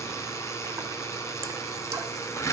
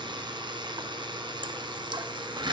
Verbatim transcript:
(no speech)